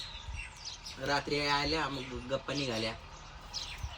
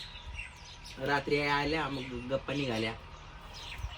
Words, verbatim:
रात्री आल्या मग गप्पा निघाल्या.